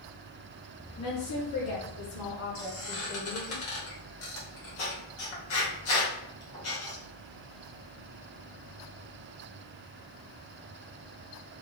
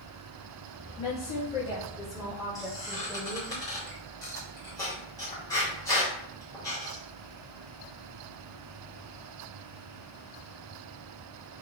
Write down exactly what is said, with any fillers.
Men soon forget the small objects which they need.